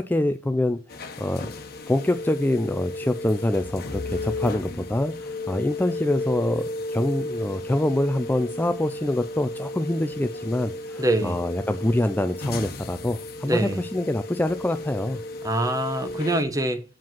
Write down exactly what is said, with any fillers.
어떻게 보면 어 본격적인 어 취업 전선에서 그렇게 접하는 것보다 아 인턴십에서 경 어 경험을 한번 쌓아 보시는 것도 쪼끔 힘드시겠지만 네. 어 약간 무리한다는 차원에서라도 한번 해 네. 보시는 게 나쁘지 않을 것 같아요. 아 그냥 이제